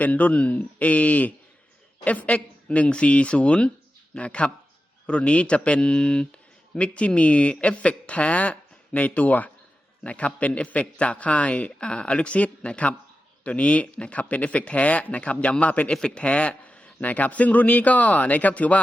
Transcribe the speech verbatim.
เป็นรุ่น เอ เอฟ เอ็กซ์ หนึ่งสี่ศูนย์นะครับรุ่นนี้จะเป็นมิกที่มีเอฟเฟกต์แท้ในตัวนะครับเป็นเอฟเฟกต์จากค่ายอ่า Alexis นะครับตัวนี้นะครับเป็นเอฟเฟกต์แท้นะครับย้ำว่าเป็นเอฟเฟกต์แท้นะครับซึ่งรุ่นนี้ก็นะครับถือว่า